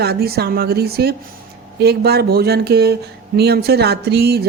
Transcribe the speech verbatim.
आदि सामग्री से एक बार भोजन के नियम से रात्रि